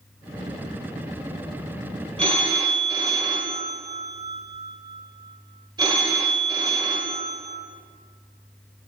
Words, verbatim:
(no speech)